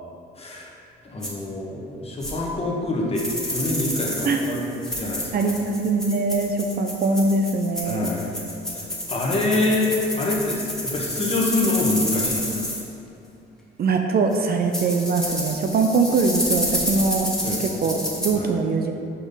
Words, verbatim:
あのショパンコンクールって年にいっかいかあるじゃないですか。ありますね、ショパンコンですね。はい、あれ、あれってやっぱり出場するのも難しいんですか？まあ、とされていますね。ショパンコンクール、実は私の結構同期の友人